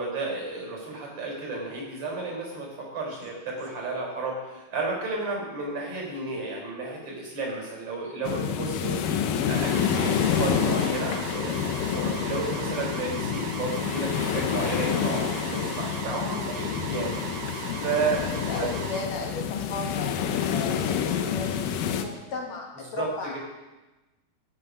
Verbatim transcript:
ده الرسول حتى قال كده إن هييجي زمن الناس ما تفكّرش هي بتاكل حلال أو حرام، أنا باتكلّم هنا من ناحية دينية يعني من ناحية الإسلام مثلًا لو لو الفلوس لو مثلًا نسيت برضه في ناس بتاكل عليها ف زيادة لثقافة المجتمع بالضبط اتربى كده.